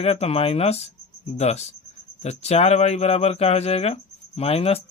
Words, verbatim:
तो माइनस दस, तो चार वाई बराबर क्या हो जाएगा माइनस